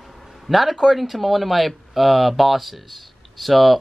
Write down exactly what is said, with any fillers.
Not according to one of my uh, bosses. So